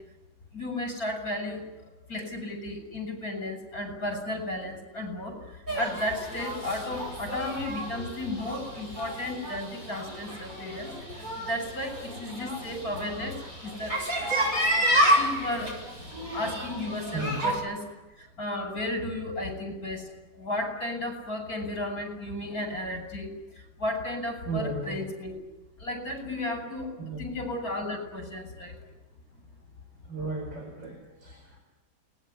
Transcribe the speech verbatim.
You may start value flexibility, independence, and personal balance, and more. At that stage, auto- autonomy becomes the more important than the constant surveillance. That's why it is this safe awareness is the key for asking yourself questions. Uh, where do you I think best? What kind of work environment give me an energy? What kind of work Hmm. drains me? Like that, we have to think about all that questions, right? Right, right, right.